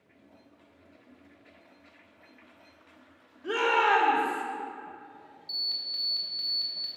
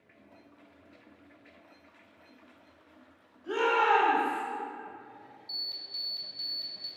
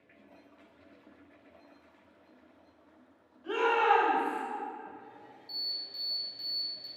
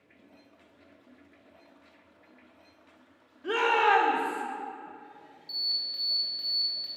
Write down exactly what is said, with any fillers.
(no speech)